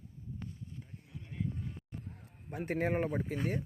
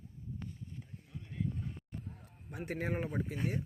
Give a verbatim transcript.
బంతి నీళ్ళలో పడిపోయింది.